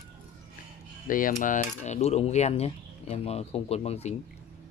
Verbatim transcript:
Đây em đút ống gen nhé, em không cuốn băng dính.